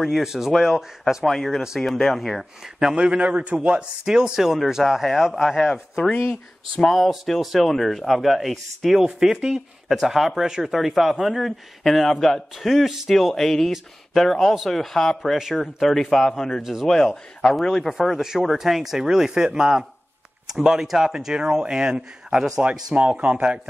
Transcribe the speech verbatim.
use as well. That's why you're going to see them down here. Now moving over to what steel cylinders I have. I have three small steel cylinders. I've got a steel fifty, that's a high pressure thirty-five hundred, and then I've got two steel eighties that are also high pressure thirty-five hundreds as well. I really prefer the shorter tanks. They really fit my body type in general, and I just like small compact